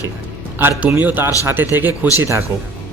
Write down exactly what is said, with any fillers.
আর তুমিও তার সাথে থেকে খুশি থাকো।